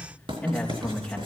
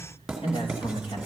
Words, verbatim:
and that's for mechanics.